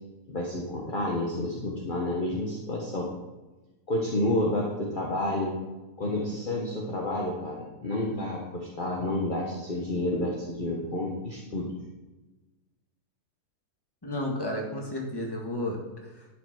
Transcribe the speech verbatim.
que vai se encontrar, né? Se você continuar na mesma situação. Continua, vai pro teu trabalho. Quando você sai do seu trabalho, cara, não vai apostar, não gaste seu dinheiro, gaste seu dinheiro com estudos. Não, cara, com certeza eu vou.